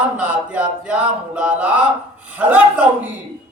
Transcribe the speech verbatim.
नात्यातल्या मुलाला हळद लावली